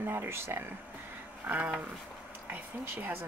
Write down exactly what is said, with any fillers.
Natterson. Um, I think she has